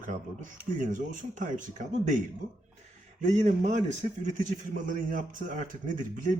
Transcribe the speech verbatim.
kablodur. Bilginiz olsun, Type-C kablo değil bu. Ve yine maalesef üretici firmaların yaptığı artık nedir bilemiyorum.